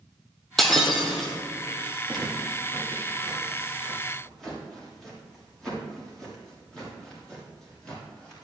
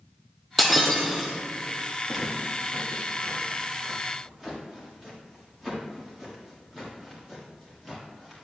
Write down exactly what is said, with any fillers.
(no speech)